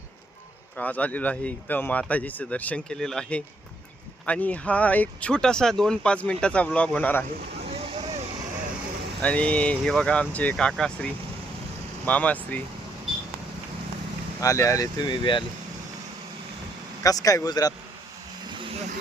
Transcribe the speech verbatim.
आज आलेलो आहे इथं माताजीचं दर्शन केलेलं आहे आणि हा एक छोटासा दोन पाच मिनिटाचा व्लॉग होणार आहे. आणि हे बघा आमचे काकाश्री मामाश्री आले आले तुम्ही बी आले. कस काय गुजरात?